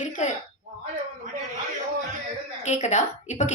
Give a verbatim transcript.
இருக்கு கேக்குதா? இப்ப